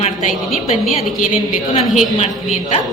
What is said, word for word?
ಮಾಡ್ತಾ ಇದ್ದೀನಿ. ಬನ್ನಿ ಅದಕ್ಕೆ ಏನೇನು ಬೇಕು ನಾನು ಹೇಗೆ ಮಾಡ್ತೀನಿ ಅಂತ